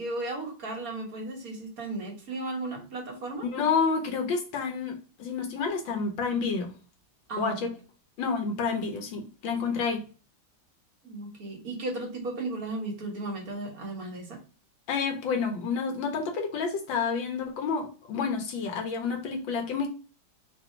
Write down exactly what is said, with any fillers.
Y voy a buscarla, ¿me puedes decir si está en Netflix o alguna plataforma? No, creo que está en, si no estoy mal, está en Prime Video. Ah. O H, no, en Prime Video, sí. La encontré ahí. Ok. ¿Y qué otro tipo de películas has visto últimamente además de esa? Eh, bueno, no, no tanto películas, estaba viendo como, bueno, sí, había una película que me